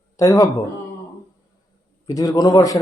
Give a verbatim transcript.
তাই ভাববো? পৃথিবীর কোনো বর্ষে